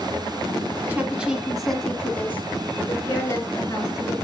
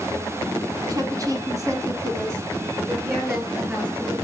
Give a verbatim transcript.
Chapucci consented to this, but Gerlach announced he would